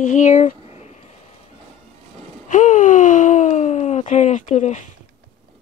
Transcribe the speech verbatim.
here. Okay, let's do this.